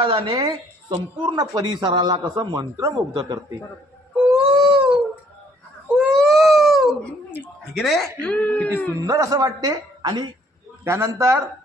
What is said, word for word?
आवाजाने संपूर्ण परिसराला कसं मंत्रमुग्ध करते किती सुंदर असं वाटते। आणि त्यानंतर